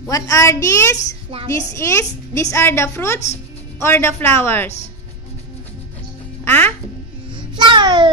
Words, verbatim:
What are these? Flowers. This is, these are the fruits or the flowers? Huh? Flowers.